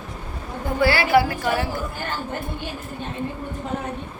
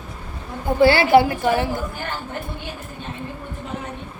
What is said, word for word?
அப்போ ஏன் கண்ணு கலந்து